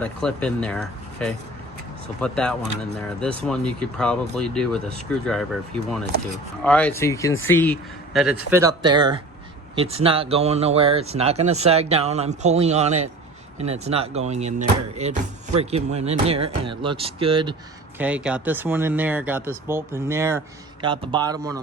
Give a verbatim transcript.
a clip in there, okay? So put that one in there. This one you could probably do with a screwdriver if you wanted to. All right, so you can see that it's fit up there. It's not going nowhere. It's not gonna sag down. I'm pulling on it and it's not going in there. It freaking went in there and it looks good. Okay, got this one in there, got this bolt in there, got the bottom one on